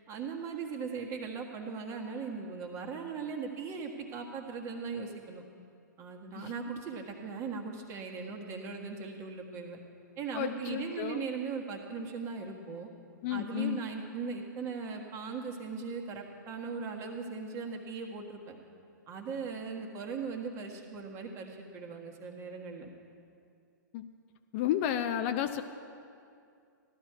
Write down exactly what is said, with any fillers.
அந்த மாரி சில சேட்டைகள்லாம் பண்ணுவாங்க. அதனால இவங்க வராங்கனாலே அந்த டீய எப்படி காப்பாத்துறதுன்னு தான் யோசிக்கணும். அது நான் நான் குடிச்சுருவேன் டக்குனு. "ஏய் நான் குடிச்சுட்டேன். இது என்னோடது என்னோடதுன்னு" சொல்லிட்டு உள்ள போயிருவேன். ஏன்னா நமக்கு அச்சச்சோ! இடைவேளை நேரமே ஒரு பத்து நிமிஷம் தான் இருக்கும். ம், அதுலயும் ம். நான் இந்த இத்தன பாங்கு செஞ்சு, கரெக்ட்டான ஒரு அளவு செஞ்சு அந்த டீய போட்டிருப்பேன். அத அந்த குரங்கு வந்து பறிச்சுட்டு போற மாரி பறிச்சுட்டு போயிடுவாங்க சில நேரங்கள்ல. ம். ரொம்ப அழகா சொ